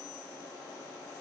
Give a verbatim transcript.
(no speech)